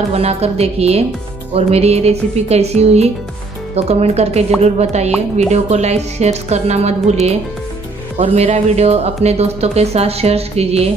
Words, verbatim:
बनाकर देखिए और मेरी ये रेसिपी कैसी हुई तो कमेंट करके ज़रूर बताइए। वीडियो को लाइक शेयर करना मत भूलिए और मेरा वीडियो अपने दोस्तों के साथ शेयर कीजिए।